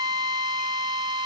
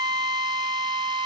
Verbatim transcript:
(no speech)